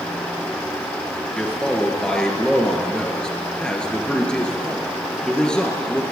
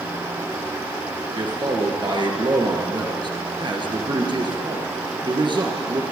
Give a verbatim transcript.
if followed by a blow-on nose, as the fruit is formed. The result will